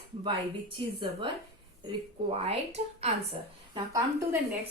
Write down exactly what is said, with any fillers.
Y, which is our required answer. Now come to the next